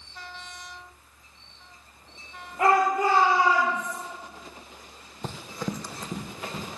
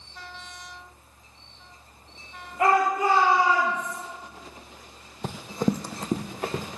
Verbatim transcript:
(no speech)